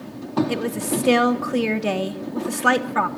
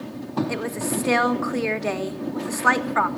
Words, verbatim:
It was a still, clear day with a slight frost.